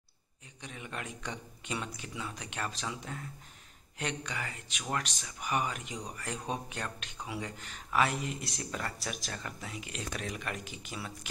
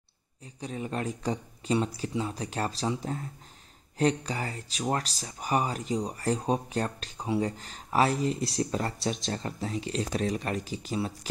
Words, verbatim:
एक रेलगाड़ी का कीमत कितना होता है क्या आप जानते हैं? Hey guys, WhatsApp, how are you? I hope कि आप ठीक होंगे। आइए इसी पर आज चर्चा करते हैं कि एक रेलगाड़ी की कीमत